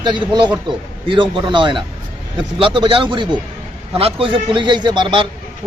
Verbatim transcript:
যদি ফলো করতো এরকম ঘটনা হয় না। তোমরা তো বেজানো করিব, থানাত কইছে পুলিশ আইছে বারবার।